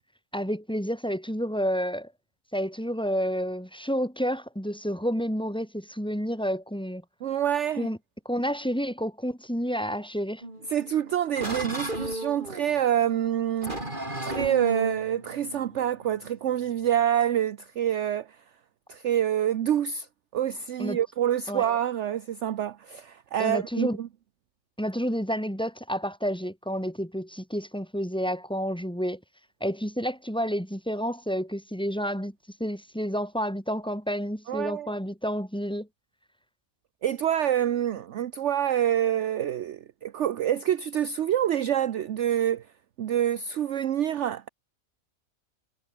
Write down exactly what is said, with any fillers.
Avec plaisir, ça avait toujours, heu, ça avait toujours, heu, chaud au cœur de se remémorer ces souvenirs, heu, qu'on Ouais. qu'on qu'on a chéris et qu'on continue à à chérir. C'est tout le temps des des discussions très, hem, très, heu, très sympas quoi, très conviviales, heu, très, heu, très, heu, douces On a aussi, heu, t pour le ouais. soir, heu, c'est sympa. Et on a toujours Hem on a toujours des anecdotes à partager quand on était petits. Qu'est-ce qu'on faisait? À quoi on jouait? Et puis c'est là que tu vois les différences, heu, que si les gens habitent si si les enfants habitent en campagne, si les enfants Ouais. habitent en ville. Et toi, hem, toi, heu, co est-ce que tu te souviens déjà de de de souvenirs